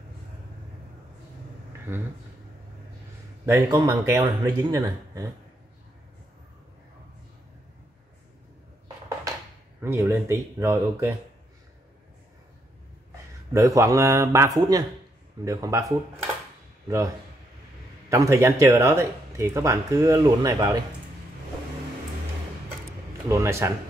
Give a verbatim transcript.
Đây có màng keo này, nó dính đây nè. Nó nhiều lên tí. Rồi ok. Đợi khoảng ba phút nhé. Đợi khoảng ba phút. Rồi. Trong thời gian chờ đó đấy thì các bạn cứ luồn này vào đi. Luồn này sẵn.